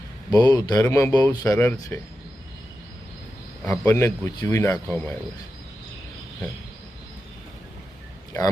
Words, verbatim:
બહુ ધર્મ બહુ સરળ છે, આપણને ગૂંચવી નાખવામાં આવ્યો છે.